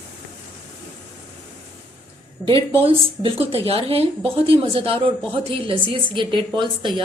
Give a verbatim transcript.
Date balls बिल्कुल तैयार हैं। बहुत ही मज़ेदार और बहुत ही लजीज ये डेट बॉल्स तैयार